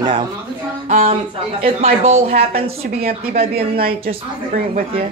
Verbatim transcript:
No. Um, if my bowl happens to be empty by the end of the night, just bring it with you.